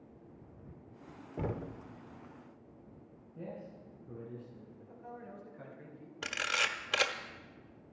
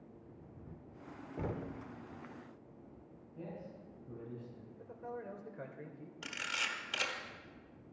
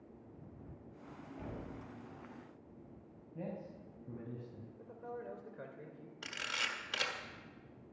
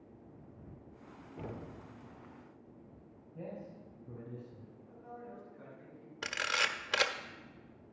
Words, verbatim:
Yes. Religious. Put the fella knows the country.